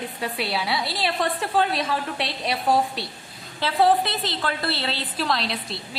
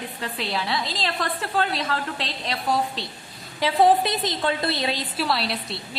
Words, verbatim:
discuss ചെയ്യാണ്. ഇനി first of all we have to take f of t. f of t is equal to e raised to minus t.